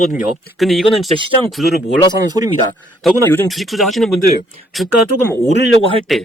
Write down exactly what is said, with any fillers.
거든요. 근데 이거는 진짜 시장 구조를 몰라서 하는 소리입니다. 더구나 요즘 주식 투자 하시는 분들 주가 조금 오르려고 할 때